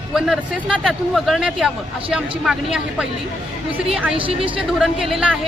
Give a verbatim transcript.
व नर्सेसना त्यातून वगळण्यात यावं अशी आमची मागणी आहे पहिली. दुसरी ऐंशी वीसचे धोरण केलेलं आहे.